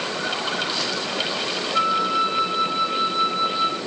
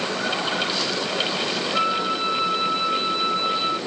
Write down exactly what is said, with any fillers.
(no speech)